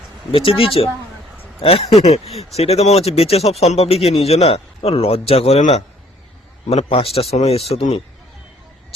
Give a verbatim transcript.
বেচে দিয়েছো? সেটা তো মনে হচ্ছে বেচে সব শনপাপড়ি খেয়ে নিয়েছো না? লজ্জা করে না? মানে পাঁচটার সময় এসছো তুমি।